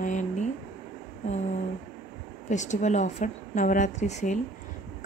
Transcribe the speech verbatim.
అండి festival offer Navratri sale